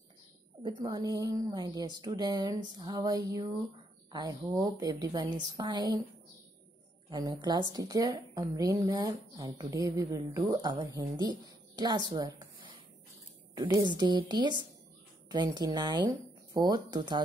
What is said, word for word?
Good morning, my dear students. How are you? I hope everyone is fine. I'm a class teacher, Amreen ma'am, and today we will do our Hindi classwork. Today's date is twenty-ninth fourth two thousand